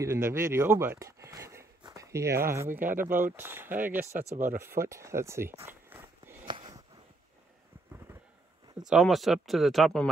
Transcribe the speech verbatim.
in the video, but yeah, we got about, I guess that's about a foot. Let's see. It's almost up to the top of my